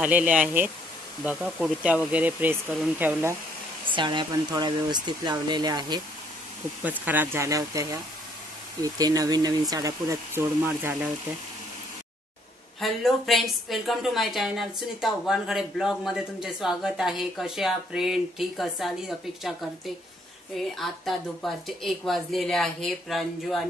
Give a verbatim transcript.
झालेले आहेत बघा. कुर्त्या वगैरे प्रेस करून ठेवल्या, साड्या पण थोड्या व्यवस्थित लावलेल्या आहेत. खूपच खराब झाल्या होत्या ह्या. इथे नवीन नवीन साड्या पुढे चोडमार झाल्या होत्या. Hello friends, welcome to my channel Sunita Wankhede blog मध्ये तुमचे स्वागत आहे. कसे आहात फ्रेंड? ठीक असाल ही अपेक्षा करते. आता दुपारचे एक वाजलेले आहे. प्रांजू आणि